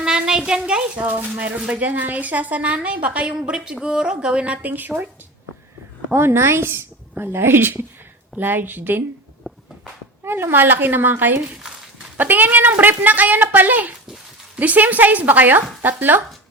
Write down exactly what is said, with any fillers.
Nanay dyan guys. Oh, mayroon ba dyan ang isa sa nanay? Baka yung brief siguro. Gawin nating short. Oh, nice. Oh, large. Large din. Ay, lumalaki naman kayo. Patingin nga ng brief na kayo na pala eh. The same size ba kayo? Tatlo?